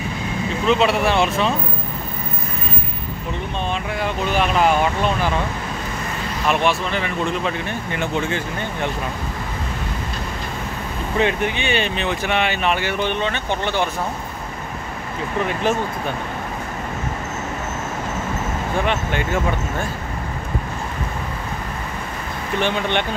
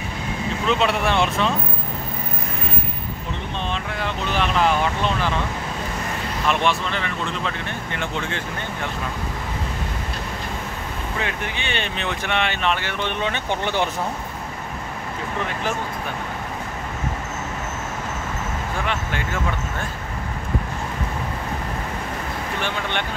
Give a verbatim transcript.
ఇప్పుడు పడుతుంది వర్షం. గొడుగులు మా ఓనర్ గారు గొడుగు అక్కడ హోటల్లో ఉన్నారు, వాళ్ళ కోసమని రెండు గొడుగులు పట్టుకుని నిన్న గొడుగు వేసుకుని వెళ్తున్నాను. ఇప్పుడు ఎటు తిరిగి మేము వచ్చిన ఈ నాలుగైదు రోజుల్లోనే కొరలేదు వర్షం, ఎప్పుడు రెగ్యులర్గా వస్తుందండి. సరే లైట్గా పడుతుంది, కిలోమీటర్ లెక్క